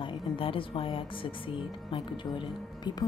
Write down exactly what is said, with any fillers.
life, and that is why I succeed. Michael Jordan. People